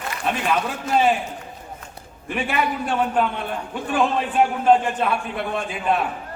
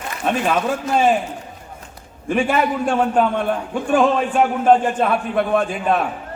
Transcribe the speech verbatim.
आम्ही घाबरत नाही. तुम्ही काय गुंड म्हणता आम्हाला? पुत्र हो ऐसा गुंडा ज्याच्या हाती भगवा झेंडा.